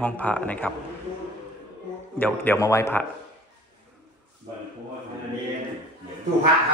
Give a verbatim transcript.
ห้องพระนะครับเดี๋ยวเดี๋ยวมาไหว้พระตู้พระ